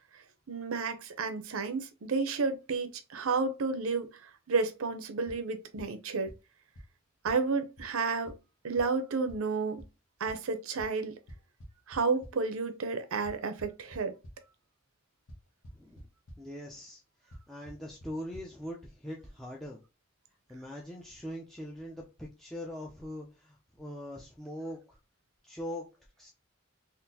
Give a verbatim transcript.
Maths and science, they should teach how to live responsibly with nature. I would have loved to know as a child how polluted air affect health. Yes, and the stories would hit harder. Imagine showing children the picture of uh, uh, smoke choked